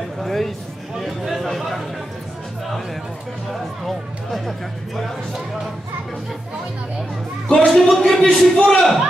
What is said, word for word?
É isso. Кой ще подкрепи шифура?